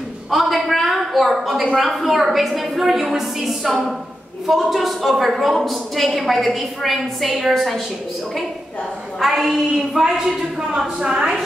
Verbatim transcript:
On the ground or on the ground floor or basement floor, you will see some photos of the roads taken by the different sailors and ships, okay? I invite you to come outside.